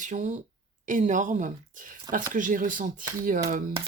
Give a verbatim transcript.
énorme parce que j'ai ressenti euh,